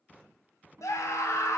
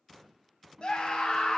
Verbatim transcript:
(no speech)